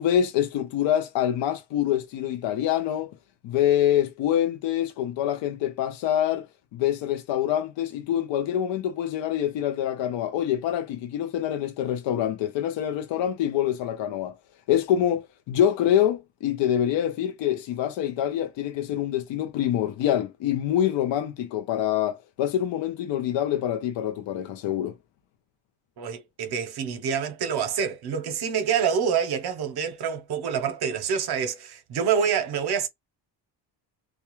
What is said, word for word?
ves estructuras al más puro estilo italiano, ves puentes con toda la gente pasar, ves restaurantes y tú en cualquier momento puedes llegar y decir al de la canoa, oye, para aquí, que quiero cenar en este restaurante. Cenas en el restaurante y vuelves a la canoa. Es como, yo creo, y te debería decir que si vas a Italia tiene que ser un destino primordial y muy romántico para... Va a ser un momento inolvidable para ti y para tu pareja, seguro. Oye, eh, definitivamente lo va a hacer. Lo que sí me queda la duda, y acá es donde entra un poco la parte graciosa, es, yo me voy a, me voy a